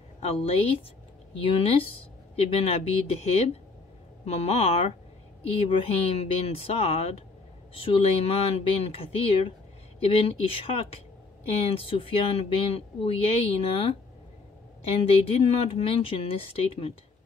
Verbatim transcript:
Alaith, Yunus ibn Abi Dhib, Mamar, Ibrahim bin Saad, Sulaiman bin Kathir, Ibn Ishaq, and Sufyan bin Uyayna, and they did not mention this statement.